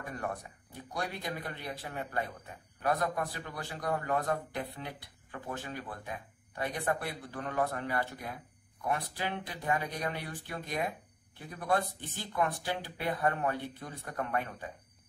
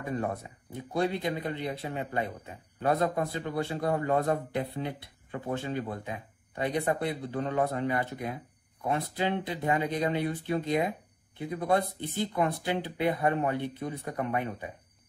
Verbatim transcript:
Laws है, ये कोई भी केमिकल रिएक्शन में अप्लाई होता है। लॉज ऑफ कांस्टेंट प्रोपोर्शन को हम लॉज ऑफ डेफिनेट प्रोपोर्शन भी बोलते हैं। तो आई गेस आपको ये दोनों लॉ समझ में आ चुके हैं। कांस्टेंट ध्यान रखिएगा हमने यूज क्यों किया है, क्योंकि बिकॉज इसी कांस्टेंट पे हर मॉलिक्यूल इसका कंबाइन होता है।